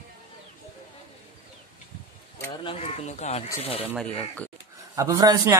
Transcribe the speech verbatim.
വേറെ ഞാൻ കൊടുക്കുന്നത് കാണിച്ചു തരാം മര്യാദക്ക്. അപ്പൊ ഫ്രണ്ട്സ്